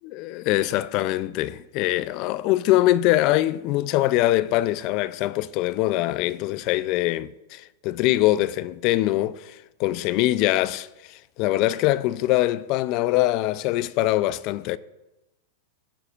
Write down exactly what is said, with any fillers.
Exactamente. Eh, ah, últimamente hay mucha variedad de panes ahora que se han puesto de moda. Entonces hay de, de trigo, de centeno, con semillas. La verdad es que la cultura del pan ahora se ha disparado bastante.